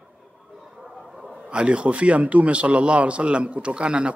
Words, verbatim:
alihofia Mtume sallallahu alaihi wasallam kutokana na